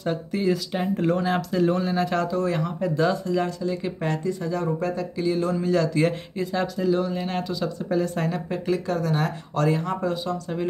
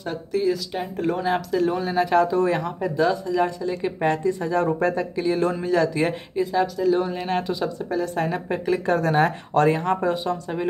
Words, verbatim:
शक्ति stand loan app से loan लेना चाहते हो, यहाँ पे दस हज़ार से लेके पैंतीस हज़ार रुपये तक के लिए लोन मिल जाती है। इस ऐप से लोन लेना है तो सबसे पहले साइन अप पे क्लिक कर देना है और यहाँ पर दोस्तों हम सभी